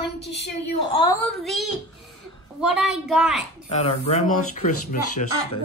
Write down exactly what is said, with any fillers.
I'm going to show you all of the what I got at our grandma's Christmas yesterday.